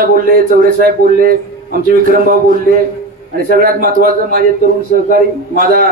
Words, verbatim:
बोलले, चौरे साहेब बोलले, आमचे विक्रमभाऊ बोलले आणि सगळ्यात महत्वाचं माझे तरुण सहकारी, माझा